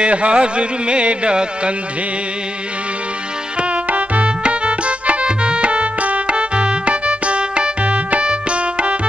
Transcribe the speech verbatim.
हाजुर मेरा कंधे